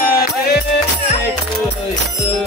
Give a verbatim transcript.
Hare Krishna.